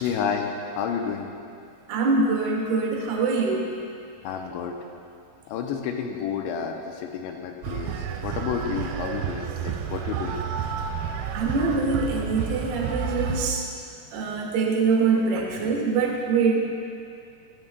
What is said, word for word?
Hey, hi, how are you doing? I'm good, good. How are you? I'm good. I was just getting bored, yeah, just sitting at my place. What about you? How are you doing? Like, what you doing? I'm not doing anything. I was just uh, thinking about breakfast. But wait,